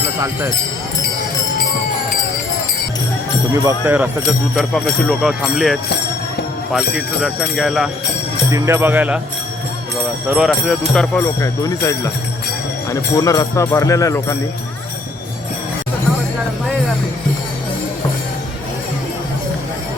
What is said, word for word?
चालतायत. तुम्ही बघताय रस्त्याच्या दुतर्फा कशी लोक थांबली आहेत पालखीचं दर्शन घ्यायला, दिंड्या बघायला. बघा सर्व रस्त्याच्या दुतर्फा लोक आहेत दोन्ही साईडला आणि पूर्ण रस्ता भरलेला आहे लोकांनी.